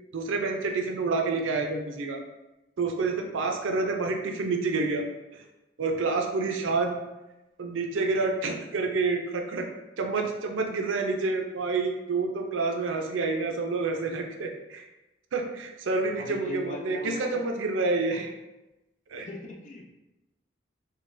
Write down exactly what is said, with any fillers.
दूसरे बेंच से टिफिन उड़ा के लेके आए थे किसी का। तो उसको जैसे पास कर रहे थे वही टिफिन नीचे गिर गया, और क्लास पूरी शांत। और नीचे गिरा ठक करके, खड़क खड़क, चम्मच चम्मच गिर रहा है नीचे भाई। जो तो क्लास में हंसी आई ना, सब लोग हंसने लग गए। सर भी पीछे भाई मुड़ के एक बात बोलते हैं, याद किसका है। चम्मच गिर रहा है ये।